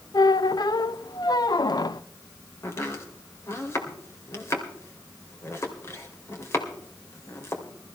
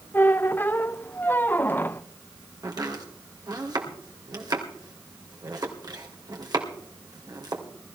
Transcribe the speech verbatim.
(no speech)